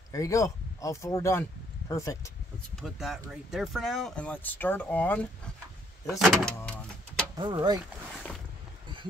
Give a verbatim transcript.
There you go. All four done. Perfect. Let's put that right there for now, and let's start on this one. All right.